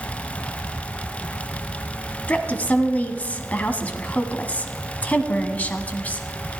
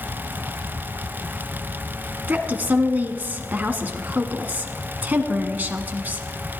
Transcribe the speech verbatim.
Stripped of summer leaves, the houses were hopeless, temporary shelters.